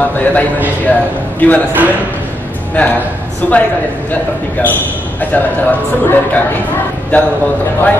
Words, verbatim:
Toyota Indonesia. Gimana sih? Nah, supaya kalian tidak tertinggal acara-acara seru dari kami, jangan lupa untuk like,